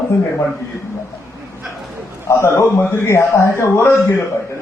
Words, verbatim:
निर्माण केली. आता लोक म्हणतील की आता ह्याच्या वरच गेलं पाहिजे.